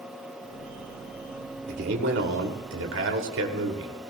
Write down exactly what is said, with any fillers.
The game went on, and the paddles kept moving.